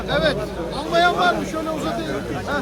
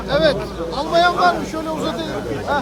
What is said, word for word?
Evet. Almayan var mı? Şöyle uzatayım.